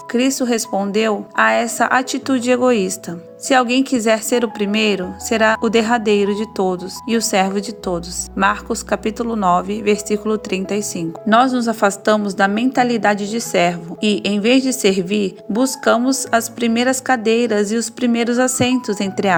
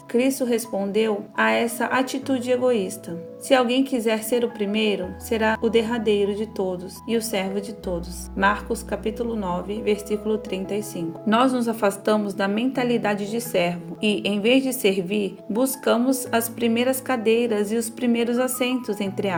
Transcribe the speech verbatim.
Cristo respondeu a essa atitude egoísta: se alguém quiser ser o primeiro, será o derradeiro de todos e o servo de todos. Marcos capítulo nove, versículo trinta e cinco. Nós nos afastamos da mentalidade de servo e, em vez de servir, buscamos as primeiras cadeiras e os primeiros assentos, entre